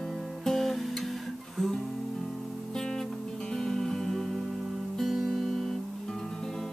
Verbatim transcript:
(no speech)